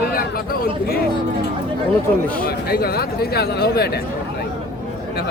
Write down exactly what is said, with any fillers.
উনচল্লিশ ঠিক আছে হবে এটা